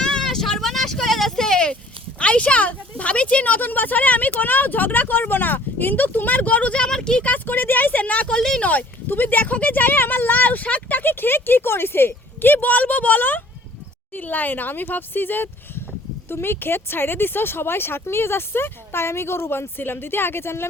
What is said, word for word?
সর্বনাশ করে যাচ্ছে আয়শা। ভাবিছি নতুন বছরে আমি কোনো ঝগড়া করব না, কিন্তু তোমার গরু যে আমার কি কাজ করে দিয়েছে না করলেই নয়। তুমি দেখো কে যাই আমার লাউ শাকটাকে খেয়ে কি করেছে, কি বলবো বলো? চিল্লায় না, আমি ভাবছি যে তুমি ক্ষেত ছাইড়ে দিছো, সবাই শাক নিয়ে যাচ্ছে, তাই আমি গরু বাঁধছিলাম। দিদি আগে জানলাম